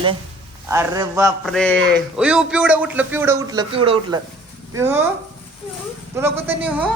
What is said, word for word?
अरे बापरे, पिवळं उठलं पिवळं उठलं पिवळं उठलं पिहू तुला कुठं नाही हो